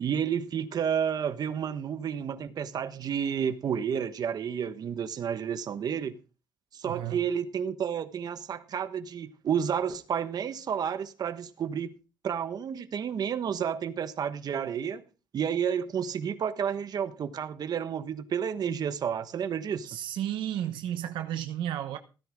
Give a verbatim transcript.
e ele fica, vê uma nuvem, uma tempestade de poeira, de areia vindo assim na direção dele, só uhum. que ele tenta, tem a sacada de usar os painéis solares para descobrir para onde tem menos a tempestade de areia, e aí ele conseguir para aquela região, porque o carro dele era movido pela energia solar. Você lembra disso? Sim, sim, sacada genial.